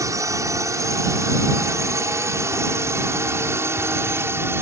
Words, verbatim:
(no speech)